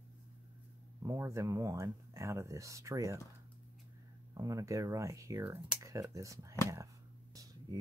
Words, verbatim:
more than one out of this strip, I'm going to go right here and cut this in half.